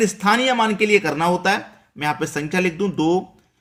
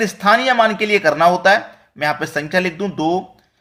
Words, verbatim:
स्थानीय मान के लिए करना होता है। मैं यहां पे संख्या लिख दूं दो,